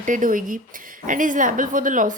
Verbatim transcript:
ਹੋਏਗੀ and is liable for the losses